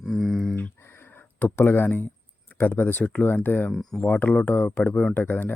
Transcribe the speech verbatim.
తుప్పలు కానీ పెద్ద పెద్ద చెట్లు అంటే వాటర్లో పడిపోయి ఉంటాయి కదండి,